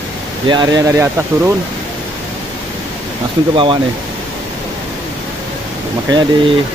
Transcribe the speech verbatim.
Dia area dari atas turun langsung ke bawah nih. Makanya di